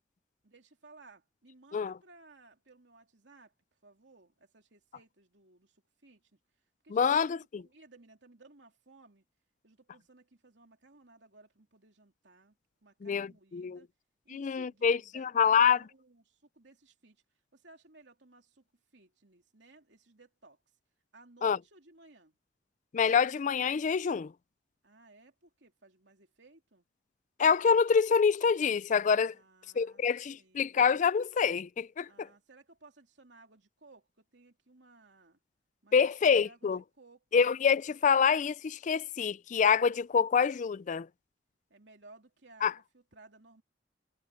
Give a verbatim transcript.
Deixa eu falar. Me manda ah. pra, pelo meu WhatsApp, por favor, essas receitas do, do suco fitness. Porque manda sim. Comida, menina, tá me dando uma fome. Eu já tô pensando aqui em fazer uma macarronada agora para poder jantar. Uma carne meu moída. Deus. Hum, peixinho ralado. Um suco desses fitness. Você acha melhor tomar suco fitness, né? Esses detox. À noite ah. ou de manhã? Melhor de manhã em jejum. Ah, é? Por quê? Faz mais efeito? É o que a nutricionista disse. Agora, ah, se eu quer te explicar, eu já não sei. Ah, será que eu posso adicionar água de coco? Eu tenho aqui uma... uma Perfeito. Eu ia te falar isso, esqueci. Que água de coco ajuda. É melhor do que a água ah. filtrada normal.